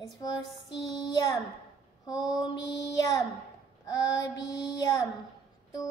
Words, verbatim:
S for Siam, Homium, Erbium.